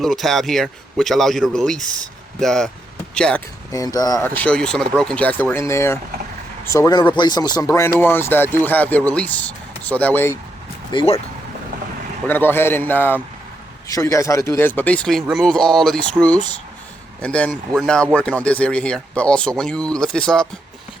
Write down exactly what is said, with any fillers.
little tab here which allows you to release the jack, and uh, I can show you some of the broken jacks that were in there. So we're going to replace them with some brand new ones that do have their release, so that way they work. We're going to go ahead and um, show you guys how to do this, but basically remove all of these screws, and then we're now working on this area here. But also when you lift this up,